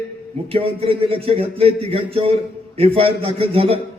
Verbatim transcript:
मुख्यमंत्र्यांनी लक्ष घातलंय, तिघांच्यावर एफ आय आर दाखल झाला.